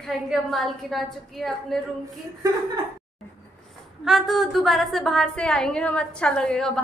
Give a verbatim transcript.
खाएंगे। अब मालकिन आ चुकी है अपने रूम की। हाँ तो दोबारा से बाहर से आएंगे हम, अच्छा लगेगा।